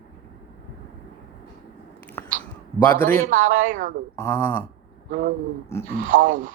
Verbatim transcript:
బద్రీ నారాయణుడు